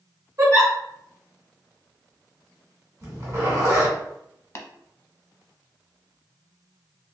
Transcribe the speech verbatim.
(no speech)